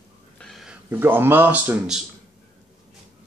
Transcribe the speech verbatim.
We've got a Marston's